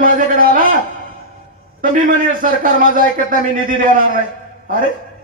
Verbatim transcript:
माझ्याकडे आला तर मी म्हणे सरकार माझं ऐकत नाही, मी निधी देणार नाही. अरे